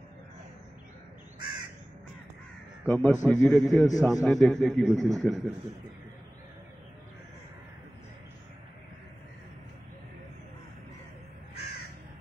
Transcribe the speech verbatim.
कमर सीधी रखे और सामने देखने की कोशिश करें।